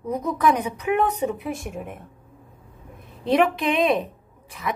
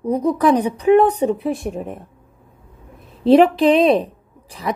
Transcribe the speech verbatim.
우극한에서 플러스로 표시를 해요. 이렇게